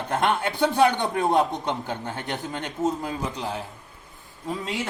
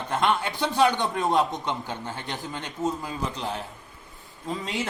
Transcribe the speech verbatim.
हाँ, Epsom salt का प्रयोग आपको कम करना है, जैसे मैंने पूर्व में भी बतलाया। उम्मीद